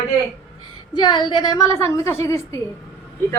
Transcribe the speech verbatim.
जेवायला दे नाही मला सांग मी कशी दिसते